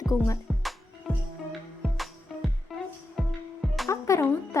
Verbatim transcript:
tikungan. Aprontado.